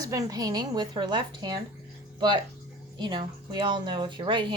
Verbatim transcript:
been painting with her left hand, but, you know, we all know if you're right-handed,